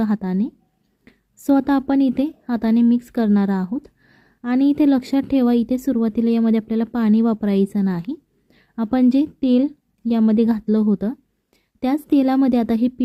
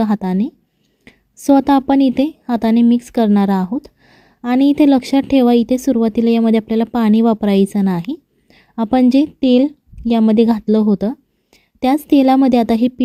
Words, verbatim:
हाताने. सो आता आपण इथे हाताने मिक्स करणार आहोत. आणि इथे लक्षात ठेवा, इथे सुरुवातीला यामध्ये आपल्याला पाणी वापरायचं नाही. आपण जे तेल यामध्ये घातलं होतं त्याच तेलामध्ये आता हे